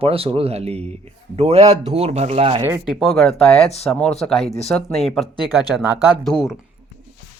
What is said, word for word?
पळ सुरू झाली. डोळ्यात धूर भरला आहे, टिपं गळतायत, समोरचं काही दिसत नाही, प्रत्येकाच्या नाकात धूर.